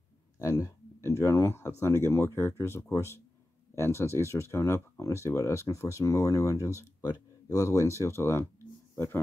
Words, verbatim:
and in general, I plan to get more characters, of course. And since Easter is coming up, I'm going to see about asking for some more new engines. But you'll have to wait and see until then. But